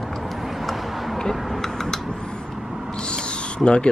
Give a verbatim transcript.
Okay. Snug it.